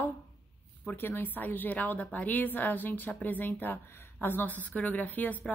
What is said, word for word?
porque no ensaio geral da Paris a gente apresenta as nossas coreografias para